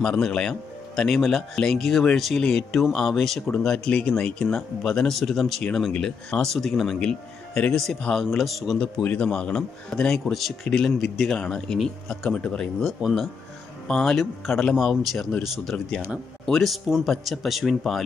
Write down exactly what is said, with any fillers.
മറന്നു കളയാം. തന്നെയുമല്ല, ലൈംഗിക വീഴ്ചയിലെ ഏറ്റവും ആവേശ കൊടുങ്കാറ്റിലേക്ക് നയിക്കുന്ന വദനസുരിതം ചെയ്യണമെങ്കിൽ, ആസ്വദിക്കണമെങ്കിൽ രഹസ്യഭാഗങ്ങൾ സുഗന്ധപൂരിതമാകണം. അതിനായി കുറച്ച് കിടിലൻ വിദ്യകളാണ് ഇനി അക്കമിട്ട് പറയുന്നത്. ഒന്ന്, പാലും കടലമാവും ചേർന്ന ഒരു സൂത്രവിദ്യയാണ്. ഒരു സ്പൂൺ പച്ച പശുവിൻ പാൽ